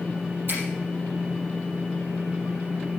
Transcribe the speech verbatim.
(no speech)